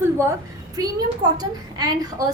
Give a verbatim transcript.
work, premium cotton and a